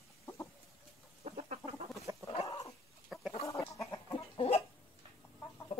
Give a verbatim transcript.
(no speech)